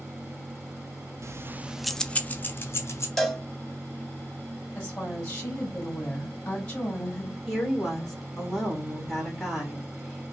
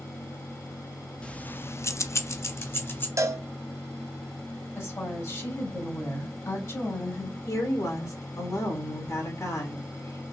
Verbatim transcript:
As far as she had been aware, Aunt Joanna, here he was, alone without a guide.